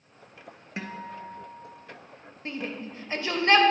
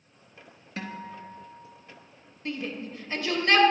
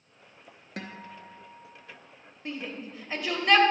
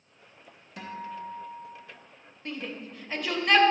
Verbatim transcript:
Bleeding, and you'll never